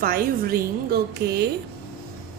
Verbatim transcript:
five ring. Okay.